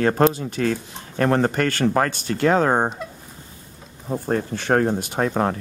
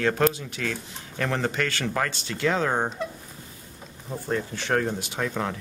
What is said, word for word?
the opposing teeth, and when the patient bites together, hopefully I can show you in this typing on